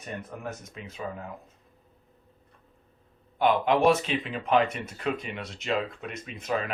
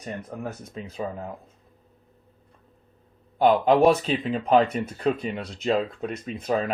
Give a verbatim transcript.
tint, unless it's being thrown out. Oh, I was keeping a pie tin to cook in as a joke, but it's been thrown out.